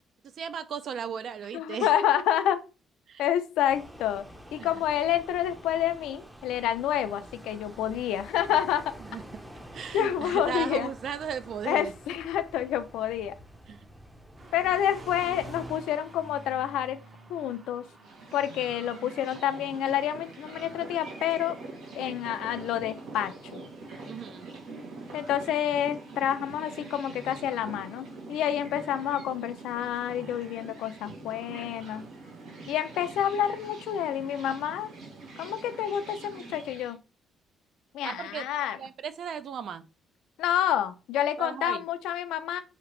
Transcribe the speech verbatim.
Eso se llama acoso laboral, ¿oíste? Exacto. Y como él entró después de mí, él era nuevo, así que yo podía. Yo Estás podía. abusando de poder. Exacto, yo podía. Pero después nos pusieron como a trabajar juntos, porque lo pusieron también en el área admi- administrativa, pero en a- a lo despacho. Ujú. Entonces trabajamos así como que casi a la mano. Y ahí empezamos a conversar y yo viviendo cosas buenas. Y empecé a hablar mucho de él. Y mi mamá, ¿cómo que te gusta ese muchacho? Y yo, mi Ah, porque amor. la empresa era de tu mamá. No, yo le Trabaja contaba ahí. mucho a mi mamá